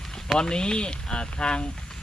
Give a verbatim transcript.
ตอนนี้ทาง